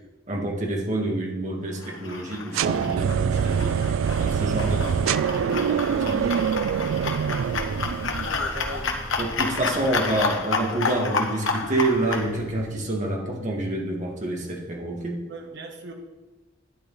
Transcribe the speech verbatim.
un bon téléphone ou une mauvaise technologie, ce genre de Donc, de toute façon, on va, on va pouvoir en discuter. Là, il y a quelqu'un qui sonne à la porte, donc je vais devoir te laisser, ok? Oui, bien sûr.